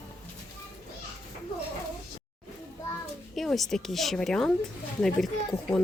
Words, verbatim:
І ось такий ще варіант. Набір кухонних